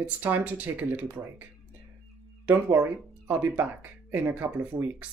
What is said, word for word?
It's time to take a little break. Don't worry, I'll be back in a couple of weeks.